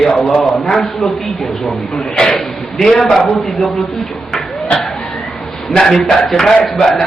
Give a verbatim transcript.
Ya Allah, enam puluh tiga suami. Dia baru tiga puluh tujuh. Nak minta cerai sebab nak